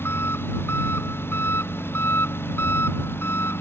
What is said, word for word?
(no speech)